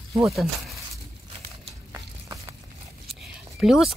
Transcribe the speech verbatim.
Вот он. Плюс